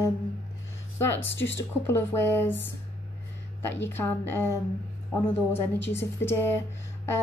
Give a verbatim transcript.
Um, so that's just a couple of ways that you can um, honour those energies of the day.